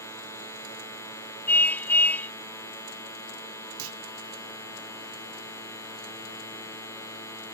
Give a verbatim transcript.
(no speech)